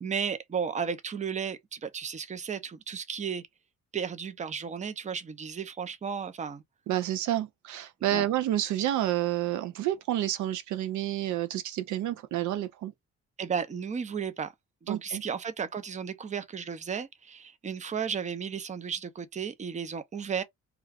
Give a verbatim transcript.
Mais bon, avec tout le lait, tu bah, tu sais ce que c'est, tout tout ce qui est perdu par journée, tu vois? Je me disais franchement, enfin, Bah, c'est ça. Bah, bon moi, je me souviens, heu, on pouvait prendre les sandwichs périmés, heu, tout ce qui était périmé, on pou on avait le droit de les prendre. et bah, nous, ils voulaient pas. Donc ce OK. qui en fait, quand ils ont découvert que je le faisais, une fois, j'avais mis les sandwichs de côté, ils les ont ouverts